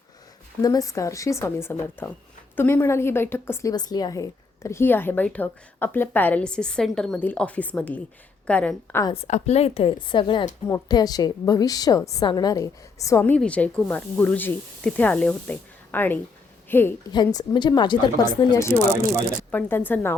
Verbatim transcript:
नमस्कार, श्री स्वामी समर्थ. तुम्ही म्हणाल ही बैठक कसली बसली आहे, तर ही आहे बैठक आपल्या पॅरालिसिस सेंटरमधील ऑफिसमधली. कारण आज आपल्या इथे सगळ्यात मोठे असे भविष्य सांगणारे स्वामी विजयकुमार गुरुजी तिथे आले होते. आणि हे ह्यांचं म्हणजे माझी तर पर्सनली अशी ओळख नव्हती, पण त्यांचं नाव